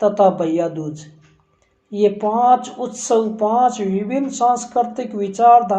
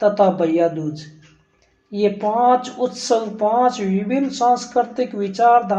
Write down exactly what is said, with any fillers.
तथा भैया दूज। ये पांच उत्सव पांच विभिन्न सांस्कृतिक विचारधारा